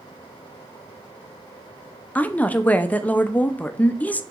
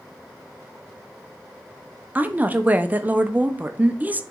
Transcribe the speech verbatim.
I'm not aware that Lord Warburton is